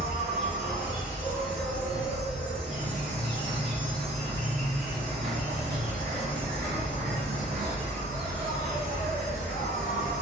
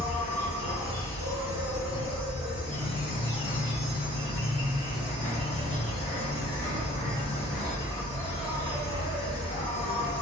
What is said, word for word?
(no speech)